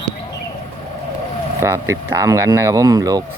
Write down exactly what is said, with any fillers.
ฝากติดตามกันนะครับผมโลก